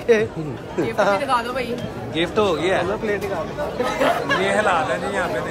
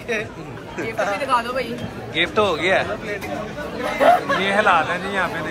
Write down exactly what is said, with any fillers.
Gift दिखा दो भाई, गिफ्ट हो गया। ये हालात है जी यहाँ पे।